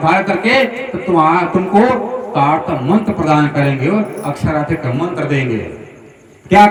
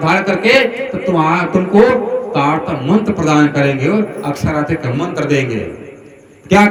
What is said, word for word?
धारण करके तो तुम्हारा तुमको कार्ड का मंत्र प्रदान करेंगे और अक्षरार्थ का मंत्र देंगे। क्या